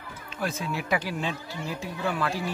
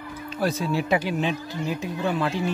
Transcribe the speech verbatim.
ওই সেই নেটটাকে নেট নেটের পুরো মাটি